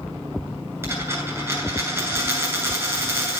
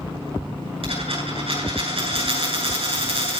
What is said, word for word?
(no speech)